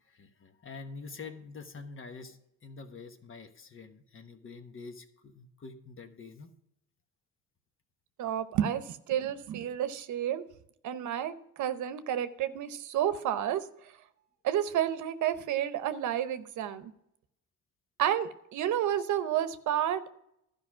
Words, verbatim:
Mhm. And you said the sun rises in the west by accident, and your brain rage qu- quick that day, you know. Stop. I still feel the shame, and my cousin corrected me so fast. I just felt like I failed a live exam. And you know what's the worst part?